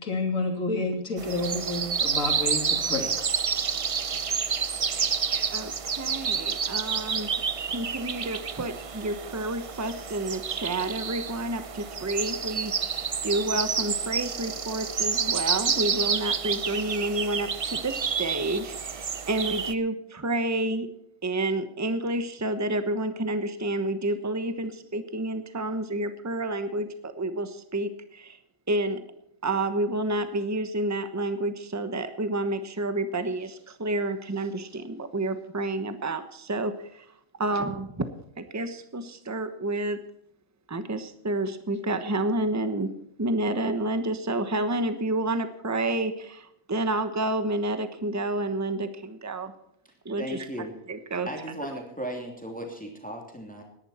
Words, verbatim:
Karen, you want to go ahead and take it over? We're about ready to pray. Okay. Um, continue to put your prayer requests in the chat, everyone, up to three. We do welcome praise reports as well. We will not be bringing anyone up to the stage. And we do pray in English so that everyone can understand. We do believe in speaking in tongues or your prayer language, but we will speak in Uh, we will not be using that language, so that we want to make sure everybody is clear and can understand what we are praying about. So um, I guess we'll start with, I guess there's, we've got Helen and Minetta and Linda. So Helen, if you want to pray, then I'll go. Minetta can go and Linda can go. We'll Thank just you. Go I just want to pray into what she taught tonight.